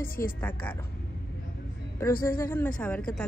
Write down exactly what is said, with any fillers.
Sí está caro. Pero ustedes déjenme saber qué tal